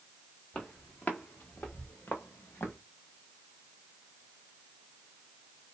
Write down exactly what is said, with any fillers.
(no speech)